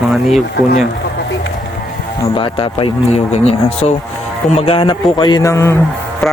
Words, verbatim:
mga niyog po niya. Mga bata pa yung niyog niya. So kung maghahanap po kayo ng